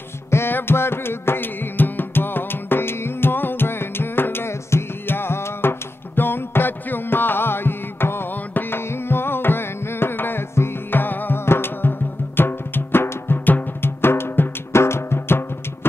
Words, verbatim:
evergreen body Mohan Rasiya. Don't touch my body Mohan Rasiya.